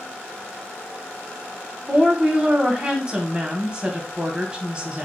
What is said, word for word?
"Four-wheeler or hansom, ma'am," said a porter to Missus